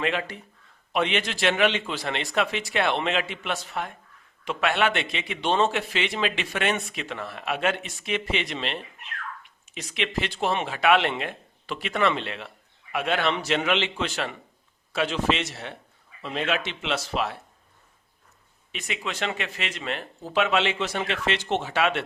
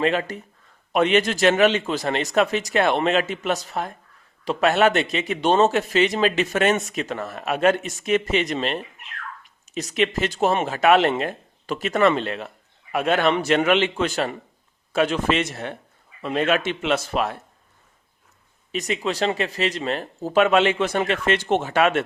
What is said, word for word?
Omega T, और ये जो जनरल इक्वेशन है इसका फेज क्या है ओमेगा टी प्लस फाइव। तो पहला देखिए कि दोनों के फेज में डिफरेंस कितना है। अगर इसके फेज में इसके फेज को हम घटा लेंगे तो कितना मिलेगा। अगर हम जनरल इक्वेशन का जो फेज है ओमेगा टी प्लस फाइव, इस इक्वेशन के फेज में ऊपर वाले इक्वेशन के फेज को घटा देते